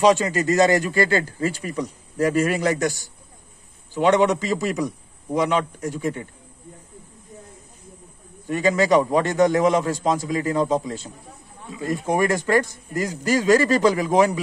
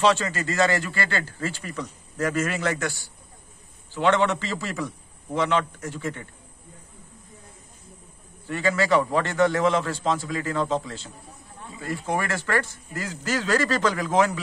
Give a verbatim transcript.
Unfortunately, these are educated, rich people. They are behaving like this. So what about the poor people who are not educated? So you can make out what is the level of responsibility in our population. So if COVID spreads, these, these very people will go and blame.